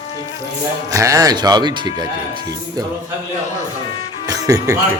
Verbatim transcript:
হ্যাঁ সবই ঠিক আছে, ঠিক তো।